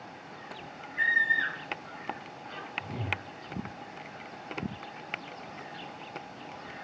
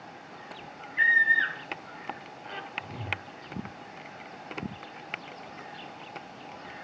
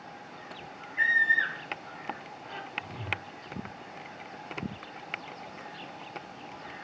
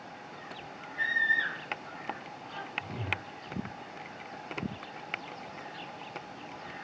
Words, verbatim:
(no speech)